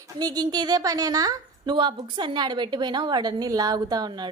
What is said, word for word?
నీకు ఇంక ఇదే పనేనా? నువ్వు ఆ బుక్స్ అన్ని ఆడబెట్టిపోయినావు, వాడన్నీ లాగుతా ఉన్నాడు.